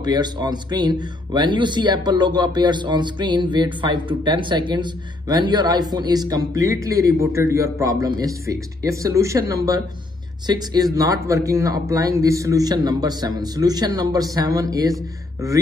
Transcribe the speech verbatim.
appears on screen. When you see Apple logo appears on screen, wait five to ten seconds. When your iPhone is completely rebooted, your problem is fixed. If solution number six is not working, applying this solution number seven. Solution number seven is